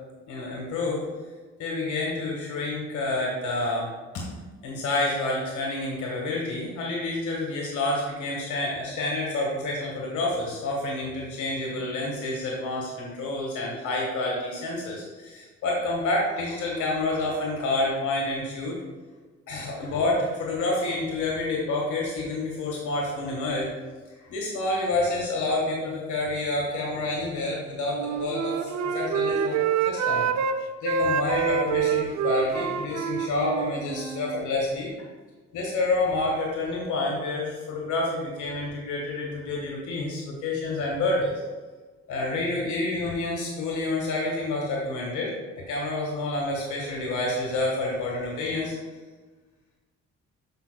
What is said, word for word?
you know improve, they begin to shrink uh, the in size while expanding in capability. Early digital D S L Rs became sta- a standard for professional photographers, offering interchangeable lenses, advanced controls, and high quality sensors. But compact digital cameras, often called point and shoot, brought photography into everyday pockets even before smartphone emerged. These small devices allowed people to carry a camera anywhere without the bulk of professionalism system. They combined automation with quality, producing sharp images effortlessly. This era marked a turning point where photography became integrated into daily routines, vacations, and birthdays. Uh, re- reunions, school events, everything was documented. The camera was no longer a special device reserved for important occasions.